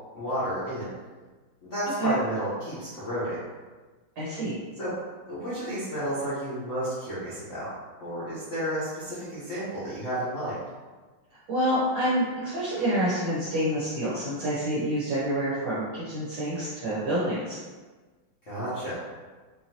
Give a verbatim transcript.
water in. That's why Okay, the metal keeps corroding. I see. So, which of these metals are you most curious about? Or is there a specific example that you have in mind? Well, I'm especially interested in stainless steel since I see it used everywhere from kitchen sinks to buildings. Gotcha.